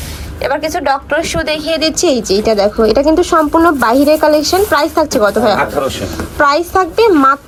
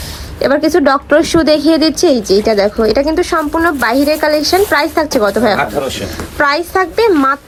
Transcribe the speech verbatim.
এবার কিছু doctor shoe দেখিয়ে দিচ্ছি। এই যে এটা দেখো, এটা কিন্তু সম্পূর্ণ বাইরের কালেকশন। প্রাইস থাকছে কত ভাই? আঠারোশো। প্রাইস থাকবে মাত্র